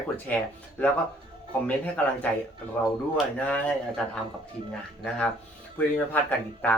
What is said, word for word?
กดแชร์แล้วก็คอมเมนต์ให้กำลังใจเราด้วยนะให้อาจารย์อาร์มกับทีมงานนะครับเพื่อที่ไม่พลาดการติดตาม